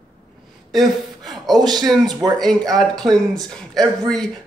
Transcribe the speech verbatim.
If oceans were ink, I'd cleanse every